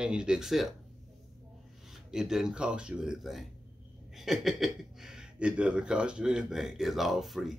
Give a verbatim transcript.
change to accept. It doesn't cost you anything. It doesn't cost you anything. It's all free.